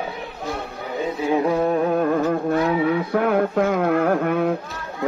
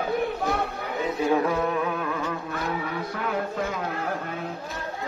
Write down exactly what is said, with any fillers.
इजहार नहीं सोता है।